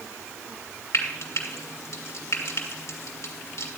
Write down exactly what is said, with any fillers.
(no speech)